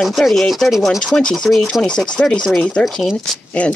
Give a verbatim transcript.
thirty-eight, thirty-one, twenty-three, twenty-six, thirty-three, thirteen, and